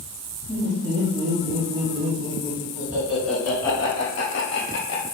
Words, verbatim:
(no speech)